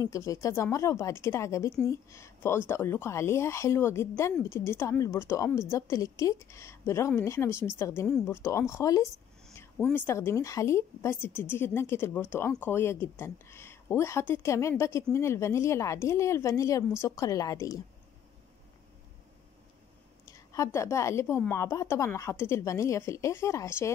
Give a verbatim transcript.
في كذا مره وبعد كده عجبتني فقلت اقول لكم عليها. حلوه جدا، بتدي طعم البرتقال بالظبط للكيك، بالرغم ان احنا مش مستخدمين برتقال خالص ومستخدمين حليب، بس بتديك نكهه البرتقال قويه جدا. وحطيت كمان باكت من الفانيليا العاديه اللي هي الفانيليا المسكر العاديه. هبدأ بقى اقلبهم مع بعض. طبعا انا حطيت الفانيليا في الاخر عشان